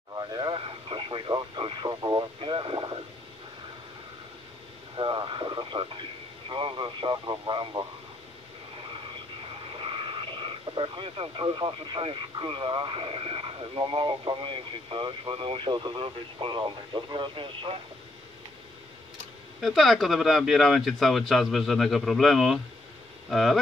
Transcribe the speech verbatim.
Ah ja, das schmeckt auch so gut, ja. Ja, dat is het. Zoals zaterdag op maandag. Ik weet dat het van de vijf kula. Normaal op familie zit thuis, maar dan moet je altijd robić porządek. Odbierasz mięso? Tak, odebrałem, bierałem cię cały czas bez żadnego problemu. Ale